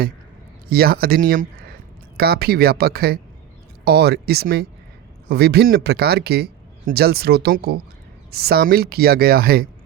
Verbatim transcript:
यह अधिनियम काफ़ी व्यापक है और इसमें विभिन्न प्रकार के जल स्रोतों को शामिल किया गया है।